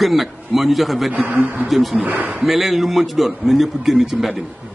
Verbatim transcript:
gën nag moo ñu joxe verdict bu jëm si ñun mais leneen lu mu mën ci doon na ñëpp génn ci mbedd mi